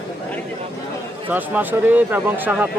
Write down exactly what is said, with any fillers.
চশমা শরীফ এবং শাহাপুর